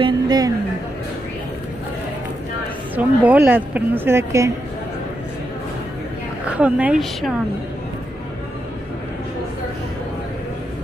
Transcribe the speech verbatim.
Venden, son bolas, pero no sé de qué. Connection.